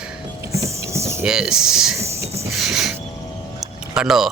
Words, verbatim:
yes, കണ്ടോ